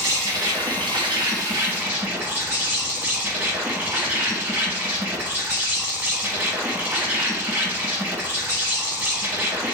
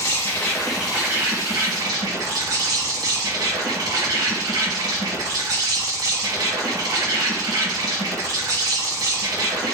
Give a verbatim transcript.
(no speech)